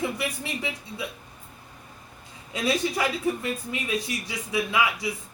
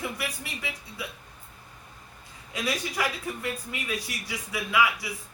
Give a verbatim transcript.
convince me, bitch. And then she tried to convince me that she just did not just